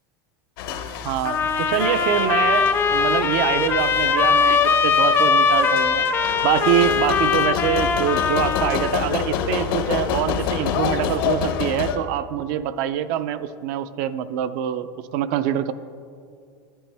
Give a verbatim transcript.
हाँ तो चलिए फिर मैं मतलब ये आइडिया जो आपने दिया मैं इस पर थोड़ा सोच विचार करूँगा। बाकी बाकी जो वैसे जो जो आपका आइडिया था अगर इस पर कुछ और जैसे इम्प्रूवमेंट अगर हो सकती है तो आप मुझे बताइएगा, मैं उस मैं उस पर मतलब उसको मैं कंसिडर करूँ।